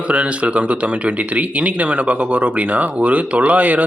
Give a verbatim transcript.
Friends, welcome to Tamil twenty three. இன்றைக்கி நம்ம என்ன பார்க்க போகிறோம் அப்படின்னா, ஒரு தொள்ளாயிரம்